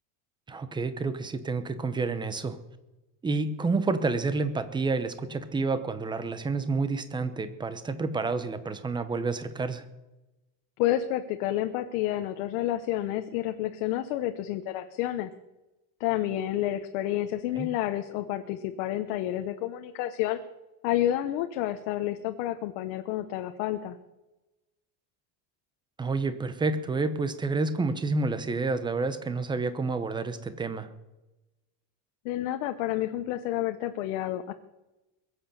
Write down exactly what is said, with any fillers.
Ok, creo que sí tengo que confiar en eso. ¿Y cómo fortalecer la empatía y la escucha activa cuando la relación es muy distante para estar preparados si la persona vuelve a acercarse? Puedes practicar la empatía en otras relaciones y reflexionar sobre tus interacciones. También leer experiencias Ok. similares o participar en talleres de comunicación ayuda mucho a estar listo para acompañar cuando te haga falta. Oye, perfecto, eh, pues te agradezco muchísimo las ideas. La verdad es que no sabía cómo abordar este tema. De nada, para mí fue un placer haberte apoyado.